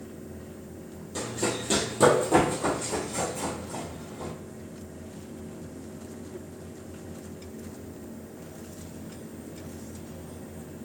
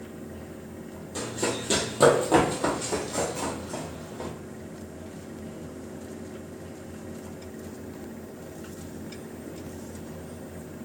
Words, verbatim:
(no speech)